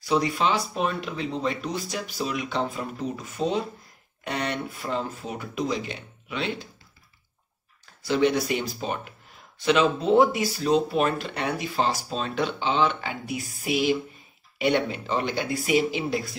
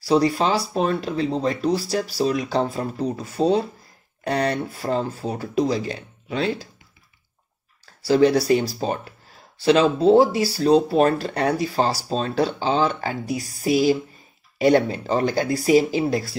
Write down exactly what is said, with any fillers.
So the fast pointer will move by two steps, so it will come from two to four and from four to two again, right? So we are at the same spot. So now both the slow pointer and the fast pointer are at the same element, or like at the same index.